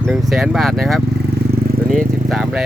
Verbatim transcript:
หนึ่งแสนบาทนะครับตัวนี้สิบสามแรง